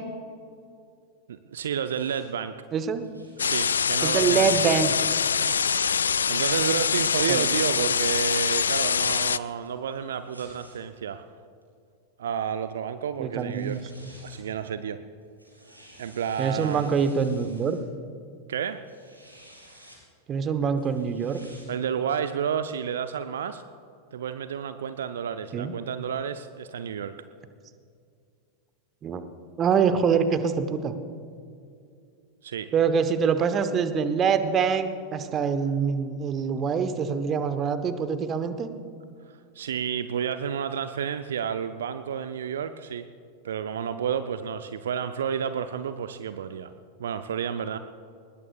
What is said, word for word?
Sí, los del L E D Bank. ¿Eso? Sí. Que no es el L E D Bank. Entonces yo estoy jodido, tío, porque claro, no, no puedo hacerme la puta transferencia al otro banco porque de New York. Así que no sé, tío. En plan... ¿Tienes un banco en New York? ¿Qué? ¿Tienes un banco en New York? El del Wise, bro, si le das al más, te puedes meter una cuenta en dólares. ¿Sí? La cuenta en dólares está en New York. No. Ay, joder, qué hijos de puta. Sí. Pero que si te lo pasas desde el L E D Bank hasta el, el Wise, te saldría más barato, hipotéticamente. Si pudiera hacerme una transferencia al banco de New York, sí. Pero como no puedo, pues no. Si fuera en Florida, por ejemplo, pues sí que podría. Bueno, en Florida, en verdad.